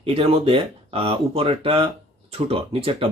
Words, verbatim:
এটার মধ্যে উপরেরটা ছোট, নিচেরটা